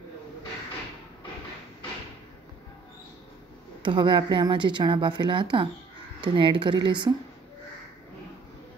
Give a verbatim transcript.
તો હવે આપણે આમાં જે ચણા બાફેલા હતા તેને એડ કરી લઈશું।